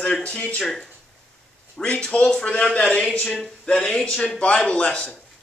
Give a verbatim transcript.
their teacher retold for them that ancient, that ancient Bible lesson.